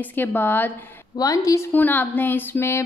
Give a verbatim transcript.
इसके बाद one teaspoon आपने इसमें